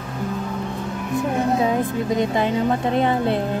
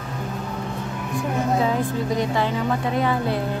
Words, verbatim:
So guys, bibili tayo ng materyales.